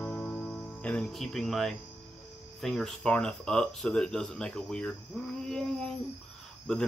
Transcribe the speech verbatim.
and then keeping my fingers far enough up so that it doesn't make a weird, but then